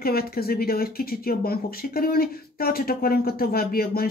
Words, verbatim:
következő videó egy kicsit jobban fog sikerülni. Tartsatok velünk a továbbiakban.